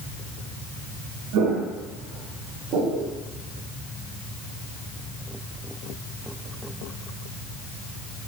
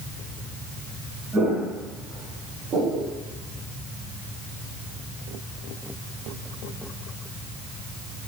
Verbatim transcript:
(no speech)